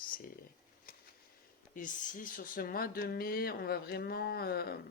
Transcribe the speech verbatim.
C'est... Ici, sur ce mois de mai, on va vraiment euh,